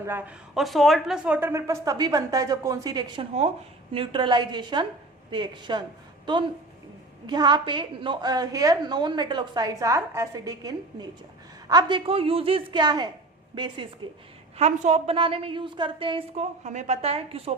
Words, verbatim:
रहा है। और सॉल्ट प्लस वाटर मेरे पास तभी बनता है जब कौन सी रिएक्शन हो, न्यूट्रलाइजेशन रिएक्शन। तो यहाँ पे no hair non metal oxides are acidic in nature. अब देखो यूजेस क्या है बेसिस के। हम सोप बनाने में यूज़ करते हैं इसको, हमें पता है कि सोप